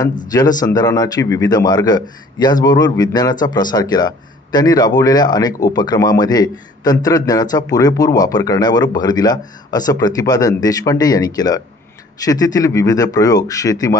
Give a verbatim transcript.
जलसंधारणाची विविध मार्ग याचबरोबर विज्ञानाचा प्रसार केला। त्यांनी राबवलेल्या अनेक उपक्रमांमध्ये तंत्रज्ञानाचा पुरेपूर वापर करण्यावर भर दिला, असं प्रतिपादन देशपांडे यांनी केलं। शेतीतील विविध प्रयोग शेती